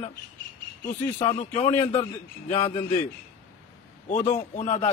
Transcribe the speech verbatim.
ਤੁਸੀਂ ਸਾਨੂੰ ਕਿਉਂ ਨਹੀਂ ਅੰਦਰ ਜਾਣ ਦਿੰਦੇ? ਉਦੋਂ ਉਹਨਾਂ ਦਾ